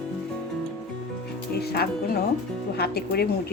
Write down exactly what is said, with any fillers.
এই শাকগুলো একটু হাতে করে মুছে